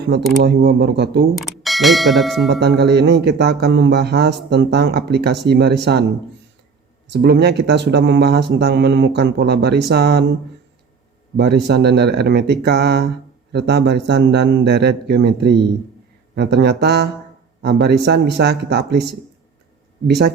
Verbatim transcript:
Warahmatullahi wabarakatuh. Baik, pada kesempatan kali ini kita akan membahas tentang aplikasi barisan. Sebelumnya kita sudah membahas tentang menemukan pola barisan, barisan dan deret aritmetika, serta barisan dan deret geometri. Nah, ternyata barisan bisa kita aplikasi bisa